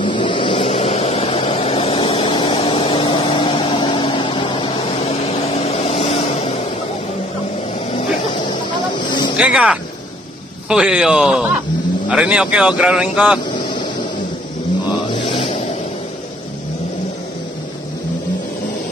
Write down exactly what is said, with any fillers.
Oke kah? Wih yo, hari ini oke oh grounding kah?